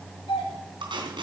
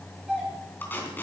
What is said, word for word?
(no speech)